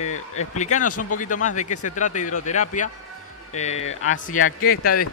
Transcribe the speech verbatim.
Eh, explícanos un poquito más de qué se trata hidroterapia, eh, hacia qué está destinado.